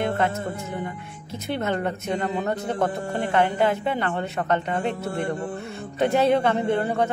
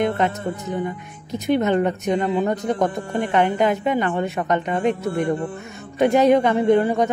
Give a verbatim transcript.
কাজ করছিল না, কিছুই ভালো লাগছিল না, মনে হচ্ছিল কতক্ষণে কারেন্টটা আসবে আর না হলে সকালটা হবে একটু বেরোবো। তো যাই হোক, আমি বেরোনোর কথা